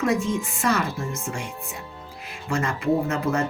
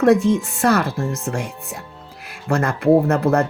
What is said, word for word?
складі Сарною зветься. Вона повна була